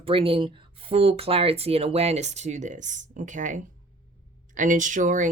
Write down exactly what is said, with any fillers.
bringing full clarity and awareness to this, okay? And ensuring